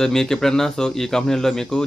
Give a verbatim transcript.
మీకు ఎప్పుడన్నా సో ఈ కంపెనీలో మీకు